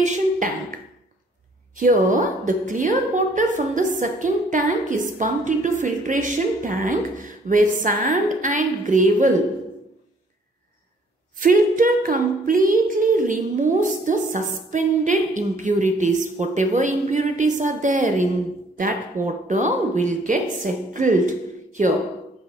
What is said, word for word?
tank. Here, the clear water from the second tank is pumped into filtration tank where sand and gravel. Filter completely removes the suspended impurities. Whatever impurities are there in that water will get settled here.